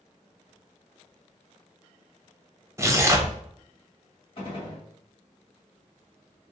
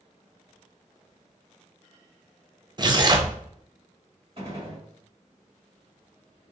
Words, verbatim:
(no speech)